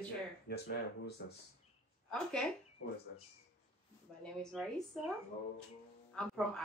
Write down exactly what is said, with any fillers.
Chair. Yes, ma'am. Who is this? Okay. Who is this? My name is Raisa. Hello. I'm from